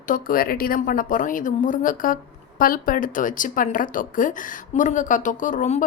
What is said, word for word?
தொக்கு வெரைட்டி தான் பண்ண போகிறோம். இது முருங்கைக்காய் பல்ப் எடுத்து வச்சு பண்ணுற தொக்கு. முருங்கைக்காய் தொக்கு ரொம்ப